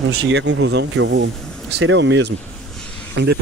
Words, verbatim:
eu cheguei à conclusão que eu vou ser eu mesmo, independente